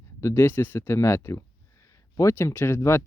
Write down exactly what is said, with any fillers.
до десяти сантиметрів. Потім через два